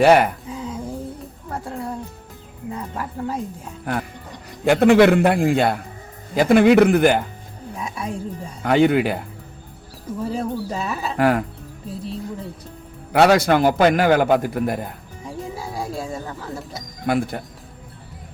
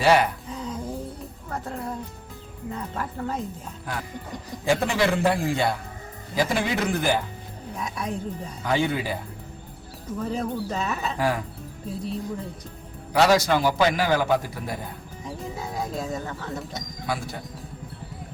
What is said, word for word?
எத்தனை பேர் இருந்தாங்க இங்க? எத்தனை வீடு இருந்தது? ஆயிரம் வீடு. ஒரே வீடா? பெரிய வீடு. ராதாகிருஷ்ணன் அவங்க அப்பா என்ன வேலை பார்த்துட்டு இருந்தாரு? வந்துட்டேன் வந்துட்டேன்